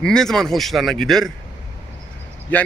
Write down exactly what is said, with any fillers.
ne zaman hoşlarına gider?